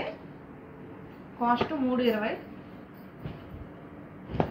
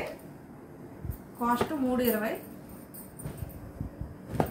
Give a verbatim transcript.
Cost మూడు ఇరవై.